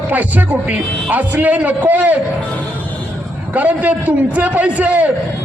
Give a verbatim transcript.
पाचशे कोटी असले नकोय, कारण ते तुमचे पैसे आहेत.